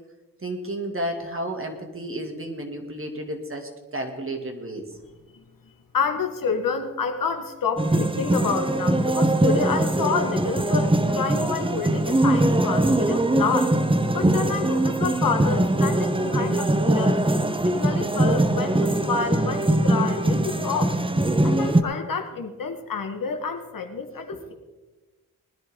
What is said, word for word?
thinking that how empathy is being manipulated in such calculated ways. And the children, I can't stop thinking about them because today I saw a little girl crying while holding a tiny basket of flowers. But then I noticed her father standing behind the picture, signaling her when to smile, when to cry, when to talk. And I felt that intense anger and sadness at the same